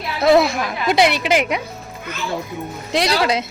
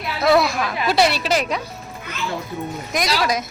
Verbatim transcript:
हो हा, कुठे आहे? इकडे आहे का? तेज कुठे आहे?